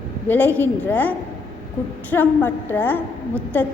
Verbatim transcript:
விளைகின்ற குற்றமற்ற முத்தத்தின்